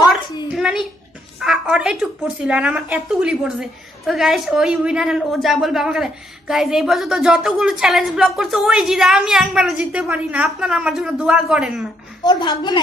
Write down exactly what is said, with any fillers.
और মানে और এইটুক পড়ছিল আর আমার এতগুলি পড়ছে তো গাইস ওই উইনার ও যা বলবে আমার কাছে গাইস এই বছর তো যতগুলো চ্যালেঞ্জ ব্লক করছে ওই জিতে আমি একবারও জিততে পারি না আপনারা আমার জন্য দোয়া করেন না ওর ভাগ্য